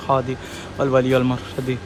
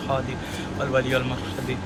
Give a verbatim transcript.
الحاضر والولي والمرشد